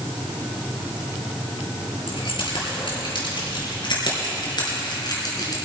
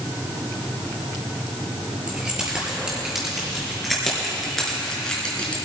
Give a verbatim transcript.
(no speech)